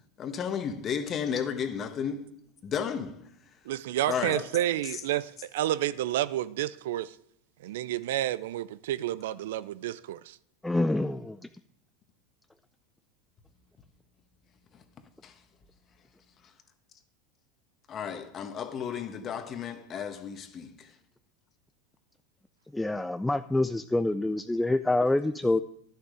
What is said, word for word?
I'm telling you, they can never get nothing done. Listen, y'all All can't right. say, let's elevate the level of discourse and then get mad when we're particular about the level of discourse. All right, I'm uploading the document as we speak. Yeah, Magnus is going to lose. I already told